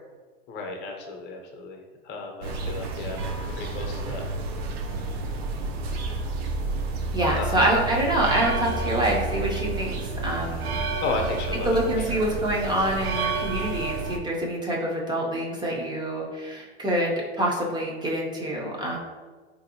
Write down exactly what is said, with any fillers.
Right, absolutely, absolutely. Um, I just feel like, yeah, we're pretty close to that. Yeah, so I I don't know. I would talk to your wife, see what she thinks. Um, Oh, I think she'll take a love it. look and see what's going on in your community and see if there's any type of adult leagues that you could possibly get into. Um,